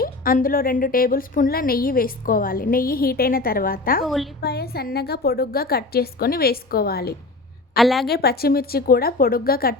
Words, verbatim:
అందులో రెండు టేబుల్ స్పూన్ల నెయ్యి వేసుకోవాలి. నెయ్యి హీట్ అయిన తర్వాత ఉల్లిపాయ సన్నగా పొడుగ్గా కట్ చేసుకొని వేసుకోవాలి. అలాగే పచ్చిమిర్చి కూడా పొడుగ్గా కట్